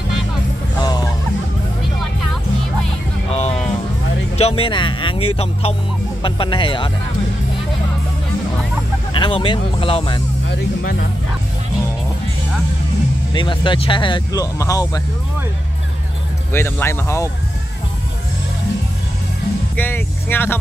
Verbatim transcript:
Ờ. Ờ. Cho miên à à như thầm thông pan pan này ở đây. Anh em miên bằng lâu mà. Ồ. Đi mà sơ che lụa mà hộp vậy. Về tầm lại mà hộp. Cái ngao thầm